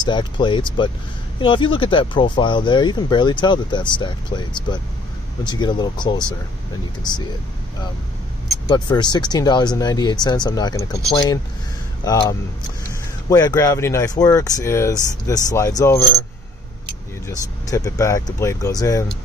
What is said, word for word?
stacked plates, but you know, if you look at that profile there, you can barely tell that that's stacked plates, but once you get a little closer, then you can see it. Um, but for sixteen dollars and ninety-eight cents, I'm not going to complain. Um, the way a gravity knife works is this slides over, you just tip it back, the blade goes in,